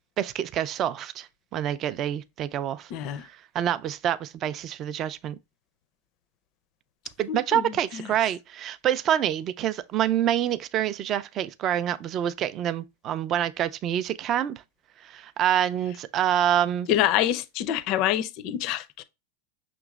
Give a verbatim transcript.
biscuits go soft when they get they they go off. Yeah. And that was that was the basis for the judgment. But my Jaffa cakes yes. are great. But it's funny because my main experience with Jaffa cakes growing up was always getting them um, when I'd go to music camp. And um, you know, I used. Do you know how I used to eat Jaffa cakes?